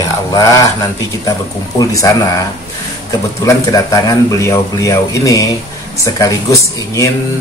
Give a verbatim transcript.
Allah nanti kita berkumpul di sana. Kebetulan kedatangan beliau-beliau ini sekaligus ingin